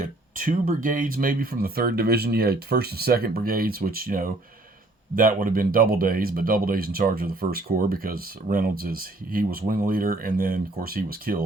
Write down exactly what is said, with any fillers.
two brigades maybe from the third Division. You had first and second brigades, which, you know, that would have been Doubleday's, but Doubleday's in charge of the first Corps because Reynolds is, he was wing leader, and then, of course, he was killed.